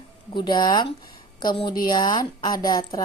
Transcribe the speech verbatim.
gudang, kemudian ada